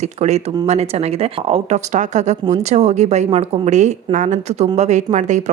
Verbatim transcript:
ತಿಳ್ಕೊಳ್ಳಿ, ತುಂಬಾ ಚೆನ್ನಾಗಿದೆ. ಔಟ್ ಆಫ್ ಸ್ಟಾಕ್ ಆಗಕ್ಕೆ ಮುಂಚೆ ಹೋಗಿ ಬೈ ಮಾಡ್ಕೊಂಬಿಡಿ. ನಾನಂತೂ ತುಂಬ ವೆಯ್ಟ್ ಮಾಡಿದೆ ಈ